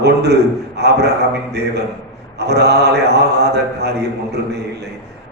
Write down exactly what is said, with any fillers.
ஒன்று ஆபிரகாமின் தேவன், அவராலே ஆகாத காரியம் ஒன்றுமே இல்லை.